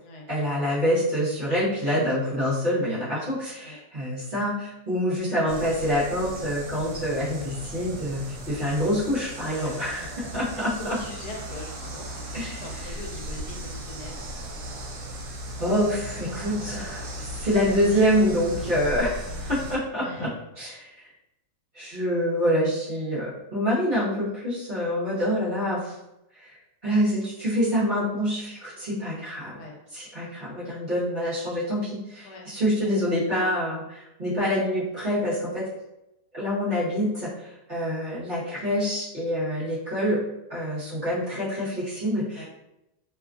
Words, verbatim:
Ouais. Elle a la veste sur elle, puis là, d'un coup d'un seul, bah, il y en a partout. Ouais. Heu, ça ou juste avant de passer la porte, heu, quand, heu, elle décide, heu, de faire une grosse couche, par exemple. Et comment tu gères, toi, justement, ce conflit entre elles au niveau émotionnel? Oh, écoute, c'est la deuxième donc heu, je voilà, si, heu, mon mari, il est un peu plus, heu, en mode: «Oh là là, voilà, c'est tu tu fais ça maintenant». Je fais: «Écoute, c'est pas grave, Ouais. c'est pas grave, regarde, donne mal à changer, tant pis. Ouais. Qu'est-ce que tu veux que je te dise? On n'est pas, heu, on n'est pas à la minute près» parce qu'en fait, là où on habite, heu, la crèche et heu, l'école, heu, sont quand même très, très flexibles. Ouais.